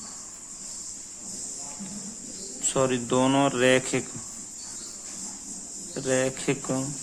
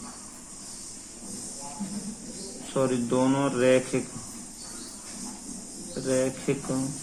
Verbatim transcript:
sorry दोनों रैखिक रैखिक